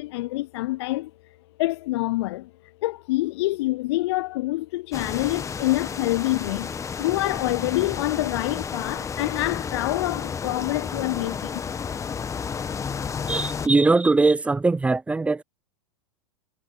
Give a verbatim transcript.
angry sometimes, it's normal. The key is using your tools to channel it in a healthy way. You are already on the right path, and I'm proud of the progress you are making. You know, today something happened that